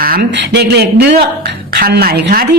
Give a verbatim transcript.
ามเด็กๆเลือกคันไหนคะที่